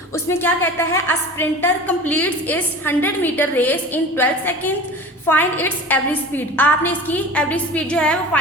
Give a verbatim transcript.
उसमें क्या कहता है, अ sprinter completes it's hundred metre race in twelve seconds, find its average speed. आपने इसकी एवरेज स्पीड जो है वो